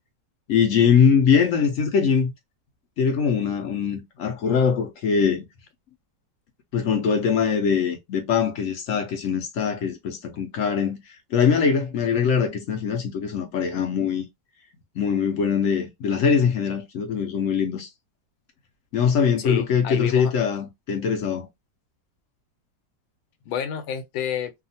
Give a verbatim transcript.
Y Jim, bien, también es que Jim tiene como una, un arco raro porque, pues con todo el tema de, de, de Pam, que si está, que si no está, que después está con Karen. Pero a mí me alegra, me alegra que la verdad que estén al final. Siento que es una pareja muy, muy, muy buena de, de las series en general. Siento que son muy lindos. Digamos también, por ejemplo, Sí, ¿qué, qué ahí otra serie vimos. te ha, te ha interesado? Bueno, este.